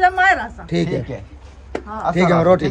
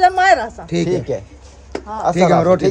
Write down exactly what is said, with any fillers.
ठीक है ठीक है हाँ ठीक है रोटी